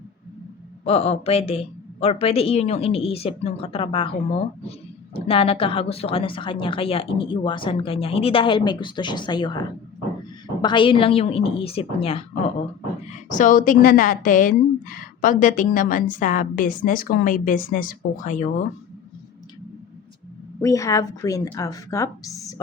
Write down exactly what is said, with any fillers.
Oo, puwede or puwede iyon yung iniisip nung katrabaho mo, na nagkakagusto ka na sa kanya kaya iniiwasan ka niya. Hindi dahil may gusto siya sa'yo ha. Baka yun lang yung iniisip niya, oo. So, tingnan natin, pagdating naman sa business, kung may business po kayo. We have Queen of Cups.